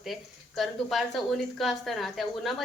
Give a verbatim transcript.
कारण दुपारचं ऊन इतकं असतं ना, त्या उन्हामध्ये